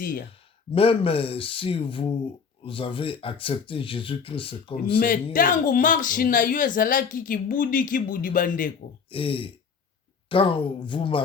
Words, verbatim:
Même si vous avez accepté Jésus-Christ comme Seigneur. Et quand vous